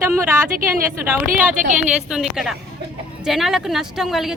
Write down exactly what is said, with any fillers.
మొత్తం రాజకీయం చేస్తుంది, రౌడీ రాజకీయం చేస్తుంది. ఇక్కడ జనాలకు నష్టం కలిగి